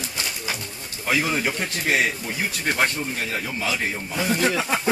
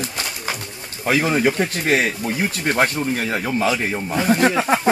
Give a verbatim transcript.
아 이거는 옆에 집에 뭐 이웃집에 마시러 오는 게 아니라 옆 마을에 옆 마을.